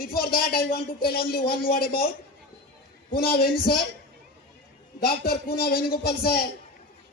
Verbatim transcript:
Before that, I want to tell only one word about Poona Venu sir. Doctor Poona Venugopal sir